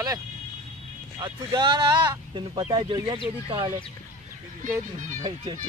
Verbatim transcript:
तू जा रहा तेन पता है जोइया केदी काल है